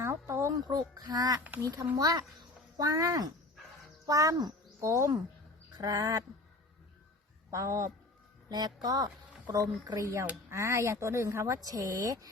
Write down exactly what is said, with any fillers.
เท้าตรงครุขระมีคำว่ากว้างคว่ำกลมคราดปอบและก็กลมเกลียวอ่าอย่างตัวหนึ่งคำว่าเฉ